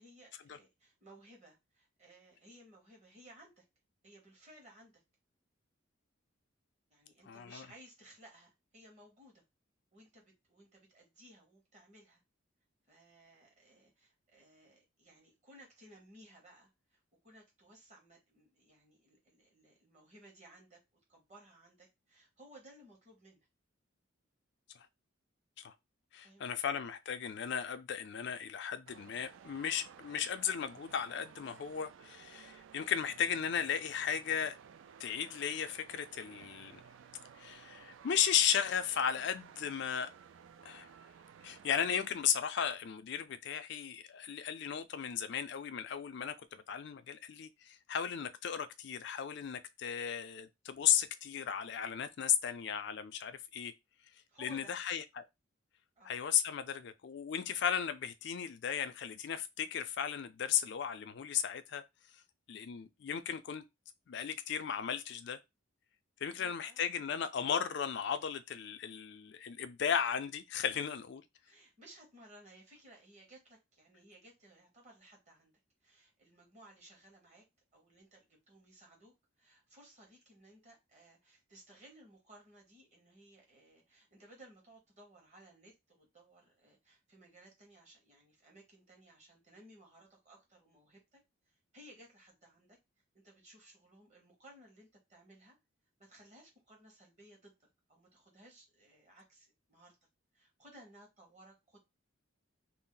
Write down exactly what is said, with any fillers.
هي اتفضلي. موهبة، آه، هي موهبة، هي عندك، هي بالفعل عندك، يعني انت مش انا عايز تخلقها، هي موجودة وانت بت... وانت بتأديها وبتعملها. ف آه، آه، يعني كونك تنميها بقى، وكونك توسع م... يعني ال- ال- ال- الموهبة دي عندك وتكبرها عندك، هو ده اللي مطلوب منك. صح، صح. فاهم؟ انا فعلا محتاج ان انا ابدا ان انا الى حد ما مش مش ابذل مجهود على قد ما هو يمكن محتاج ان انا الاقي حاجه تعيد ليا فكره ال... مش الشغف على قد ما يعني انا يمكن بصراحه المدير بتاعي قال لي قال لي نقطه من زمان قوي من اول ما انا كنت بتعلم المجال. قال لي حاول انك تقرا كتير، حاول انك ت- تبص كتير على اعلانات ناس تانية، على مش عارف ايه، هو لان ده ده هي اه هيوسع مداركك. و- وانت فعلا نبهتيني لده، يعني خليتيني افتكر فعلا الدرس اللي هو علمه لي ساعتها، لان يمكن كنت بقالي كتير ما عملتش ده. فيمكن انا اه محتاج ان انا امرن عضله ال... ال... الابداع عندي خلينا نقول. مش هتمرنها، هي فكرة، هي جات لك، يعني هي جات يعتبر لحد عندك. المجموعة اللي شغالة معاك أو اللي أنت جبتهم يساعدوك، فرصة ليك إن أنت آه، تستغل المقارنة دي، إن هي آه، أنت بدل ما تقعد تدور على النت وتدور آه، في مجالات تانية، عشان يعني في أماكن تانية عشان تنمي مهاراتك أكتر وموهبتك، هي جات لحد عندك. أنت بتشوف شغلهم، المقارنة اللي أنت بتعملها ما تخليهاش مقارنة سلبية ضدك، أو ما تاخدهاش آه، عكس مهارتك. خدها إنها تطورك، خد